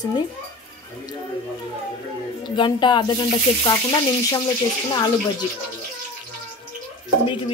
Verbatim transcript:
గంట అర్ధ గంట సేపు కాకుండా నిమిషంలో చేసుకునే ఆలు బజ్జీ మీకు